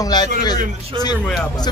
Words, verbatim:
Like crazy. Show me, show me,